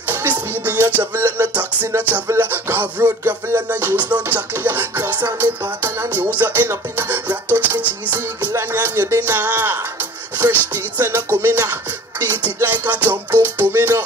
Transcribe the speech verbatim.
This speed me a travel and no taxi no traveler. Carve road gravel and I use non jackal. Cross on me path and I use her end up in a rat touch me cheesy eagle and you dinner. Fresh beats and a coming a beat it like a jump boom boom in a